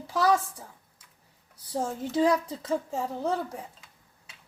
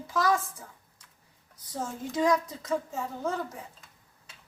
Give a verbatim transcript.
pasta. So you do have to cook that a little bit.